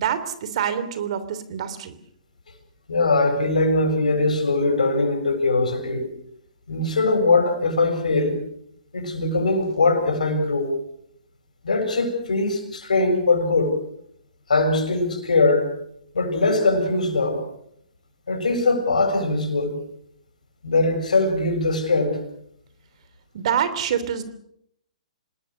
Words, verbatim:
That's the silent rule of this industry. Yeah, I feel like my fear is slowly turning into curiosity. Instead of what if I fail, it's becoming what if I grow. That shift feels strange but good. I'm still scared, but less confused now. At least the path is visible. That itself gives the strength. That shift is